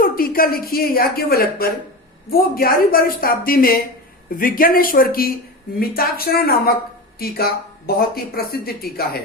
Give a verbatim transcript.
तो टीका लिखिए याज्ञवल्क्य पर। वो ग्यारहवीं बारहवीं शताब्दी में विज्ञानेश्वर की मिताक्षरा नामक टीका बहुत ही प्रसिद्ध टीका है।